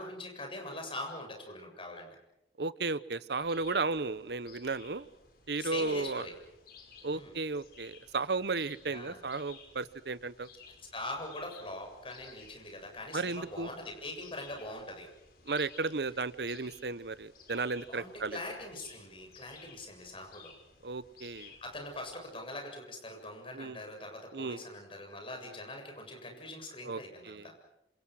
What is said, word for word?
గురించే కథే మళ్ళా 'సాహో' ఉంటది చూడండి కావాలంటే. ఓకే. ఓకే. 'సాహో'లో గూడా అవును. నేను విన్నాను. హీరో సేమ్ ఇదే స్టోరీ. హ్మ్. ఓకే. ఓకే. 'సాహో' మరి హిట్ అయిందా? ఆ! 'సాహో' పరిస్థితి ఏంటంటావు? 'సాహో' కూడా ఫ్లాప్‌గానే నిలిచింది గదా! కానీ సినిమా మరెందుకు? బావుంటది. టేకింగ్ పరంగా బావుంటది. మరి ఎక్కడ మి దాంట్లో ఏది మిస్ అయింది మరి? జనాలెందుకు కనెక్ట్ అంటే కాలేదు? క్లారిటీ మిస్ అయింది. క్లారిటీ మిస్ అయింది 'సాహోలో.' ఓకే. అతన్ని ఫస్ట్ ఒక దొంగలాగా చూపిస్తారు. హ్మ్. దొంగనంటారు. తర్వాత హ్మ్. పోలీస్ అనంటారు. మళ్ళా అది జనాలకి కొంచెం కన్‌ఫ్యూజింగ్ స్క్రీన్ ప్లే ఓకే. ఇదంతా.